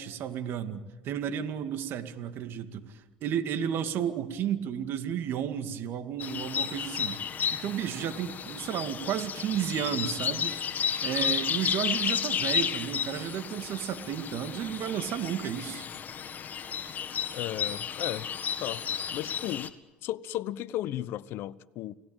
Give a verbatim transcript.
salvo engano. Terminaria no, no sétimo, eu acredito. Ele, ele lançou o quinto em dois mil e onze, ou algum, alguma coisa assim. Então, bicho, já tem, sei lá, um, quase quinze anos, sabe? É, e o Jorge ele já tá velho também. O cara já deve ter os seus setenta anos. Ele não vai lançar nunca isso. É, é, tá. Mas, tipo, so, sobre o que, que é o livro, afinal? Tipo,